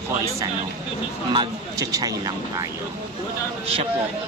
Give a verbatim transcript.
po is ano, mag-chay lang tayo. Siya po,